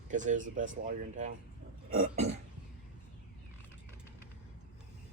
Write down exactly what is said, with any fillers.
Because it was the best lager in town.